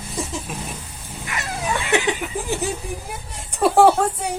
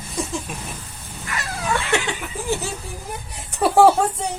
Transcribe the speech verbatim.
Tumawa sa'yo.